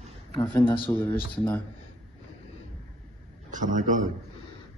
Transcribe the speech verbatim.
I think that's all there is to know. Can I go?